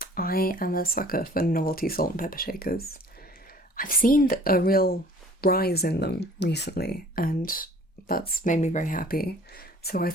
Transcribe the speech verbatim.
I am a sucker for novelty salt and pepper shakers. I've seen a real rise in them recently, and that's made me very happy. So I